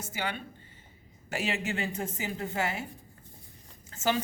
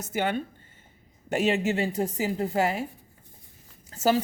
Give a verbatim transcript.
question that you're given to simplify. Sometimes